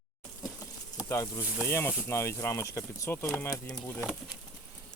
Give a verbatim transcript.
І так, друзі, даємо. Тут навіть рамочка під сотовий мед їм буде.